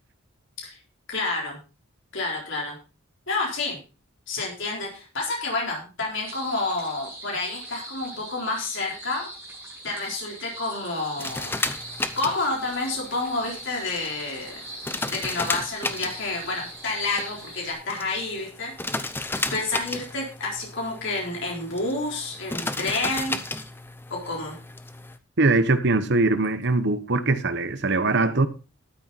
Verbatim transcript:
Claro, claro, claro. No, sí, se entiende. Pasa que, bueno, también como por ahí estás como un poco más cerca, te resulte como cómodo también, supongo, viste, de, de que no va a ser un viaje, bueno, tan largo porque ya estás ahí, viste. ¿Pensás irte así como que en, en bus, en tren o cómo? Y de hecho pienso irme en bus porque sale, sale barato